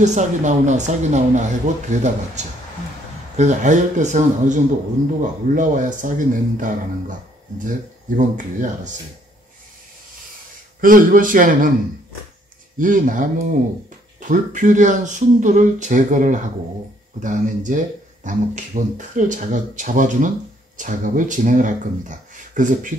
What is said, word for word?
싹이 나오나 싹이 나오나 하고 들여다봤죠. 그래서 아이엘티에스는 어느 정도 온도가 올라와야 싹이 낸다라는 거 이제 이번 기회에 알았어요. 그래서 이번 시간에는 이 나무 불필요한 순들을 제거를 하고 그 다음에 이제 나무 기본 틀을 잡아주는 작업을 진행을 할 겁니다. 그래서